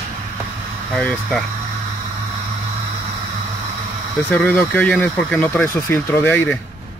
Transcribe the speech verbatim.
Ahí está. Ese ruido que oyen es porque no trae su filtro de aire.